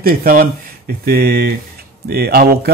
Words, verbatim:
estaban este, eh, abocados